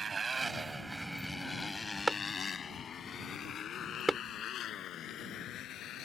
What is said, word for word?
(no speech)